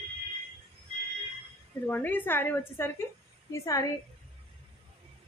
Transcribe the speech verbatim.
ఇదిగోండి ఈ శారీ వచ్చేసరికి ఈ శారీ